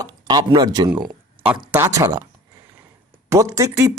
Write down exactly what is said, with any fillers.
আপনার জন্য। আর তাছাড়া প্রত্যেকটি